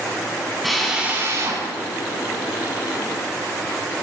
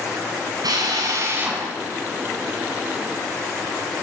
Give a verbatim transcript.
(no speech)